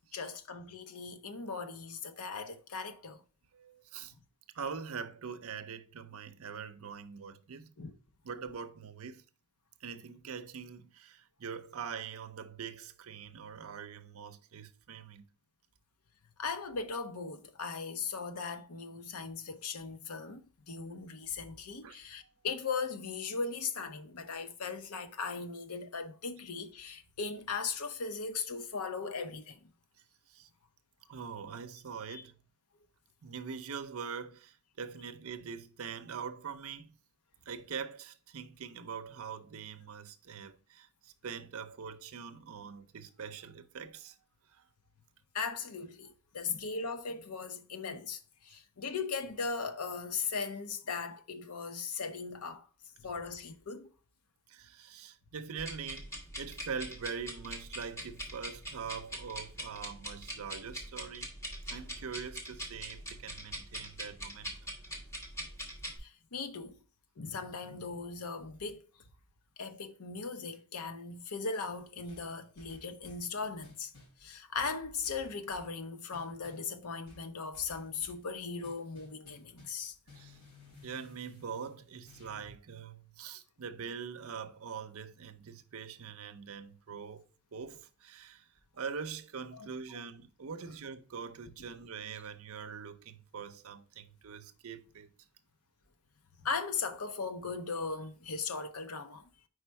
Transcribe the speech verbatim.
just completely embodies the char- character. I will have to add it to my ever growing watch list. What about movies? Anything catching your eye on the big screen, or are you mostly streaming? I'm a bit of both. I saw that new science fiction film, Dune, recently. It was visually stunning, but I felt like I needed a degree in astrophysics to follow everything. Oh, I saw it. The visuals were definitely the standout for me. I kept thinking about how they must have spent a fortune on the special effects. Absolutely. The scale of it was immense. Did you get the uh, sense that it was setting up for a sequel? Definitely, it felt very much like the first half of a much larger story. I'm curious to see if they can maintain that momentum. Me too. Sometimes those uh, big epic music can fizzle out in the later installments. I'm still recovering from the disappointment of some superhero movie endings. You and me both, it's like uh, they build up all this anticipation and then pro- poof, a rush conclusion. What is your go to genre when you are looking for something to escape with? I'm a sucker for good um historical drama.